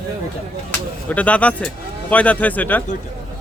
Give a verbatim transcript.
ওটা দাঁত আছে? কয় দাঁত হয়েছে এটা?